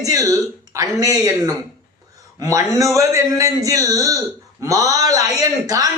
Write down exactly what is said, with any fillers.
அன்னே என்னும் மண்ணுவது என்னெஞ்சில் mall iron காண்